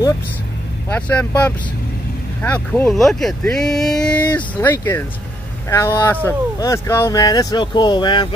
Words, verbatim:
Whoops, watch them bumps. How cool, look at these Lincolns. How awesome. Let's go, man, it's so cool, man.